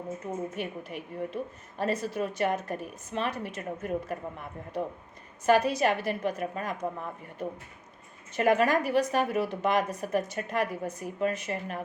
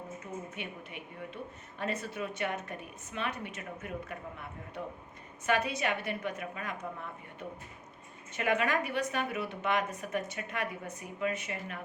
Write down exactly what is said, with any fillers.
ટોળું ભેગું થઈ ગયું હતું અને સૂત્રોચ્ચાર કરી સ્માર્ટ મીટરનો વિરોધ કરવામાં આવ્યો હતો. સાથે જ આવેદનપત્ર પણ આપવામાં આવ્યું હતું. છેલ્લા ઘણા દિવસના વિરોધ બાદ સતત છઠ્ઠા દિવસે પણ શહેરના